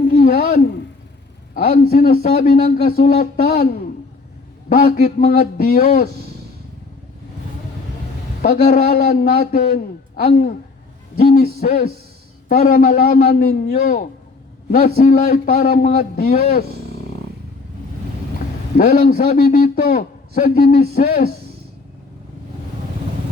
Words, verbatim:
Iyan ang sinasabi ng kasulatan. Bakit mga Diyos? Pag-aralan natin ang Genesis para malaman ninyo na sila'y parang mga Diyos. Dahil ang sabi dito sa Genesis